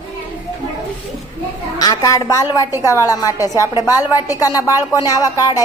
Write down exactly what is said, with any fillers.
આ કાર્ડ બાલવાટિકા વાળા માટે છે. આપણે બાલવાટિકાના બાળકોને આવા કાર્ડ